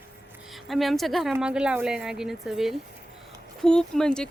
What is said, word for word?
आम्ही आमच्या घरामागं लावलं आहे नागिनीचं वेल. खूप म्हणजे